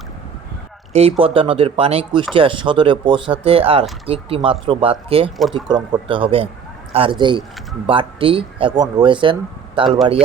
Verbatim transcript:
এই পদ্মা নদীর পানি কুষ্টিয়া সদরে পৌঁছাতে আর একটি মাত্র বাঁধকে অতিক্রম করতে হবে। আর যেই বাঁধটি এখন রয়েছেন তালবাড়িয়া